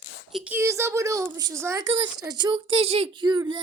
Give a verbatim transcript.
iki yüz abone olmuşuz arkadaşlar. Çok teşekkürler.